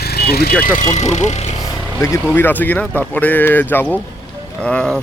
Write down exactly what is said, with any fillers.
প্রবীরকে একটা ফোন করবো, দেখি প্রবীর আছে কিনা, তারপরে যাব।